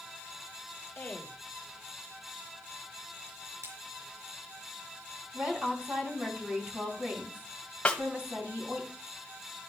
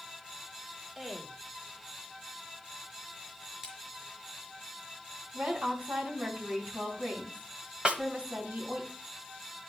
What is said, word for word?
A. Red oxide of mercury, twelve grains. Spermaceti ointment.